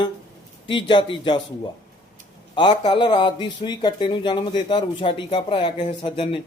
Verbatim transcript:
ਤੀਜਾ ਤੀਜਾ ਸੂਆ। ਆ ਕੱਲ ਰਾਤ ਦੀ ਸੂਈ ਕੱਟੇ ਨੂੰ ਜਨਮ ਦੇਤਾ। ਰੂਸ਼ਾ ਟੀਕਾ ਭਰਾਇਆ ਕਿਸੇ ਸੱਜਣ ਨੇ।